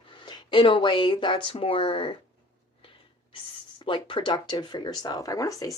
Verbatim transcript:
in a way that's more like productive for yourself. I want to say